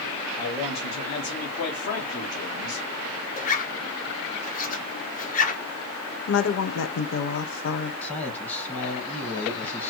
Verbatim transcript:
I want you to answer me quite frankly, James. Mother won't let me go off, sorry. Scientists smile evilly as he